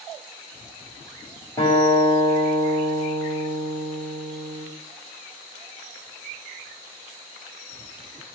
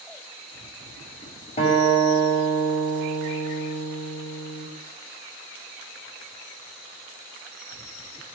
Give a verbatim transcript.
(no speech)